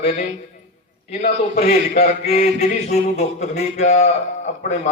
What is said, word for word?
ਇਹਨਾਂ ਤੋਂ ਪਰਹੇਜ਼ ਕਰਕੇ ਜਿਹੜੀ ਤੁਹਾਨੂੰ ਦੁੱਖ ਤਕਲੀਫ ਆ ਆਪਣੇ